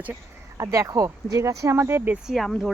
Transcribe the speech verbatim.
আর দেখো যে গাছে আমাদের বেশি আম ধরে